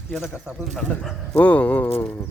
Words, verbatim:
சக்தியான கசாப்பு நல்லது. ஓ ஓ